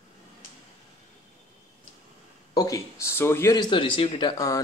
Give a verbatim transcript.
Okay, so here is the received data. Uh,